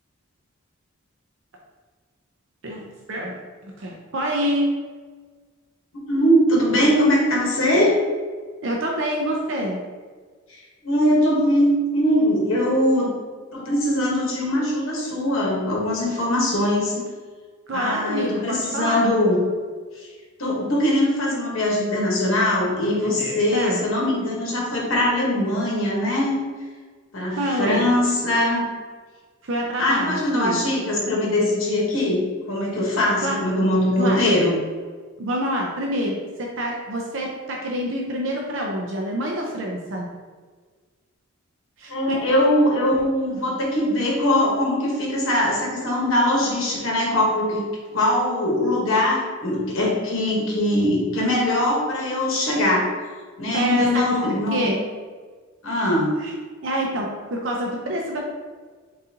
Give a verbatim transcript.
Oi, Hum, tudo bem? Como é que tá você? eu tô bem, e você? Hum, eu tô bem. Hum, eu tô precisando de uma ajuda sua, algumas informações. Claro, Ah, eu tô amiga, pode falar. precisando, tô, tô querendo fazer uma viagem internacional e você, se eu Certo. não me engano, já foi para a Alemanha, né? Para a Foi. França. Fui Ah, pode atrás, me dar umas fui. dicas para eu me decidir aqui? Como é que eu faço? Cla- Como é que eu monto o meu claro. roteiro? Vamos lá. Primeiro, você tá, você tá querendo ir primeiro para onde? Alemanha ou França? É, Eu, eu vou ter que ver co- como que fica essa, essa questão da logística, né? Qual, que- qual lugar é que, que, que é melhor para eu chegar, né? É, Ainda sabe não, por não... quê? Ah, É, então, por causa do preço